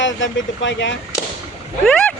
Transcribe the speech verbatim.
தம்பி துப்பாக்கியா